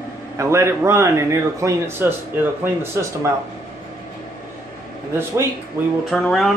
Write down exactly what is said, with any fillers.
and let it run, and it'll clean it, it'll clean the system out. And this week we will turn around